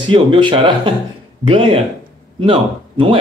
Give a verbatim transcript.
Se o meu xará ganha? Não, não é.